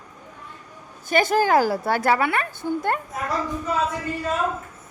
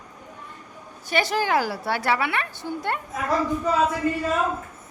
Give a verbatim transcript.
শেষ হয়ে গেল তো, আর যাবা না শুনতে? এখন দুটো আছে নিয়ে যাও।